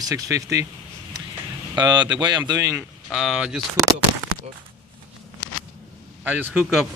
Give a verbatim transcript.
six fifty. Uh, the way I'm doing, uh, just hook up. I just hook up